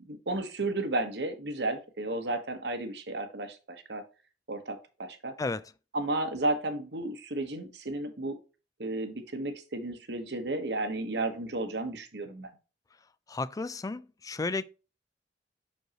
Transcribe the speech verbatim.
Onu sürdür bence, güzel. Eee, o zaten ayrı bir şey. Arkadaşlık başka, ortaklık başka. Evet. Ama zaten bu sürecin senin bu, eee, bitirmek istediğin sürece de, yani, yardımcı olacağını düşünüyorum ben. Haklısın. Şöyle